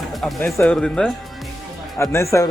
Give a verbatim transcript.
ಹದಿನೈದು ಸಾವಿರದಿಂದ ಹದಿನೈದು ಸಾವಿರ